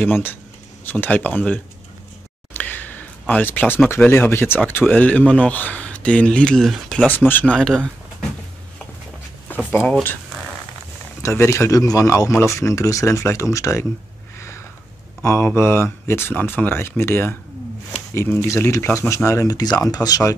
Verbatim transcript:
jemand so ein Teil bauen will. Als Plasmaquelle habe ich jetzt aktuell immer noch den Lidl Plasmaschneider verbaut. Da werde ich halt irgendwann auch mal auf einen größeren vielleicht umsteigen. Aber jetzt für den Anfang reicht mir der eben dieser Lidl Plasmaschneider mit dieser Anpassschaltung.